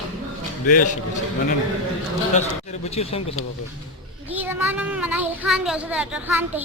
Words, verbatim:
बेशक मैंने तेरे बच्चे संग का सबक है जी जमाने में मनाहिल खान दे डाक्टर खान थे